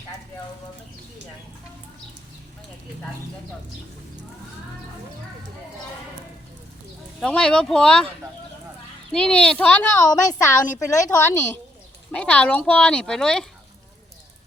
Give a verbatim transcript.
การเดียวมันไม่ที่อย่างไม่อย่างที่ตามที่เจ้าลงไว้บ่พอนี่นี่ถอนเขาเอาไม่สาวนี่ไปเลยถอนนี่ไม่ถาวหลวงพ่อนี่ไปเลย